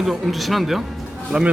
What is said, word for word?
엄청 친한데요? 라면